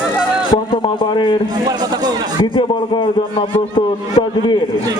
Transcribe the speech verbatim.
পঞ্চম ওভারের দ্বিতীয় বল করার জন্য প্রস্তুত তাজবীর।